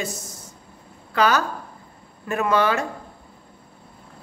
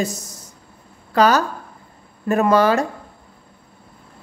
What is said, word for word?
का निर्माण